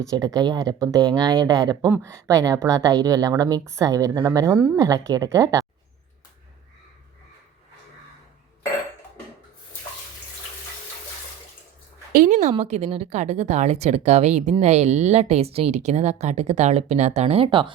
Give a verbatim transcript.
ഒഴിച്ചെടുക്കുക. ഈ അരപ്പും തേങ്ങയുടെ അരപ്പും പൈനാപ്പിളും ആ തൈരും എല്ലാം കൂടെ മിക്സായി വരുന്നിടം വരെ ഒന്ന് ഇളക്കിയെടുക്കുക കേട്ടോ. ഇനി നമുക്കിതിനൊരു കടുക് താളിച്ചെടുക്കാവേ. ഇതിൻ്റെ എല്ലാ ടേസ്റ്റും ഇരിക്കുന്നത് ആ കടുക് താളിപ്പിനകത്താണ് കേട്ടോ.